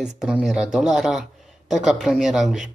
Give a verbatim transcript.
jest premiera Dolara. Taka premiera już